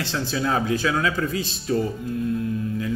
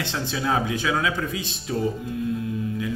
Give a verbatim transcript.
sanzionabile, cioè non è previsto mh,